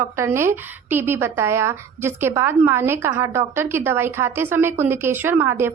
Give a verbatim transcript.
doctor ने TB बताया, जिसके बाद मां ने कहा डॉक्टर की दवाई खाते समय कुंदकेश्वर महादेव